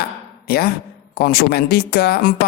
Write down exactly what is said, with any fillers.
ya, konsumen tiga, empat